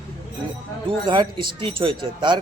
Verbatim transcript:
দু ঘাট স্টিচ হয়েছে, তার